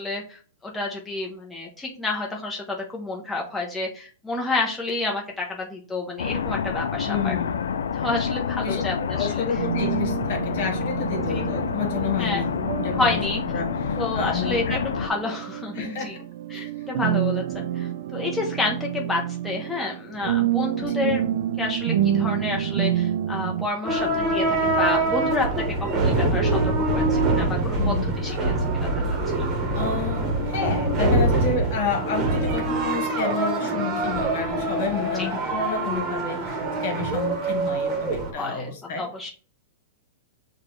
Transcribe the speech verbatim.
আসলে ওটা যদি মানে ঠিক না হয় তখন আসলে তাদের খুব মন খারাপ হয় যে মনে হয় আসলেই আমাকে টাকাটা দিত। মানে এরকম একটা ব্যাপার-স্যাপার। হুম। তো আসলে ভালো যে আপনি আসলে দর্শকের প্রতি এই জিনিসটা থাকে যে আসলেই তো দিতে জি। হতো। তোমার জন্য হ্যাঁ, হয়নি। যেমনটা হয়নি। বলছিলেন ওরা তো আ আসলে এটা মূল্যটা একটু ভালো জি, এটা ভালো হুম। বলেছেন। তো এই যে স্ক্যাম থেকে বাঁচতে, হ্যাঁ? আ জি। বন্ধুদেরকে আসলে কি ধরনের আসলে আ পরামর্শ আপনি দিয়ে থাকেন বা বন্ধুরা আপনাকে কখনো এই ব্যাপারে সতর্ক করেছে কিনা বা কোন পদ্ধতি শিখিয়েছে কিনা জানতে চাচ্ছিলাম? আ হ্যাঁ, দেখা যাচ্ছে যে আ আমি যদি কখনো কোন স্ক্যাম এর সম্মুখীন হই, কারণ সবাই জি। মোটামুটি কোন না কোনভাবে স্ক্যাম এর সম্মুখীন হয় এরকম একটা হয়, তা তো অবস্থায়। অবশ্যই।